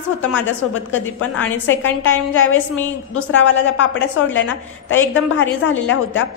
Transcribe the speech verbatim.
होतं माझ्यासोबत कधी पण. आणि सेकंड टाइम ज्यावेळेस मी दुसरावाला ज्या पापड्या सोडल्या ना त्या एकदम भारी झालेल्या होत्या.